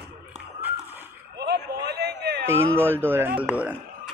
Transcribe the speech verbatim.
तीन बॉल दो रन दो रन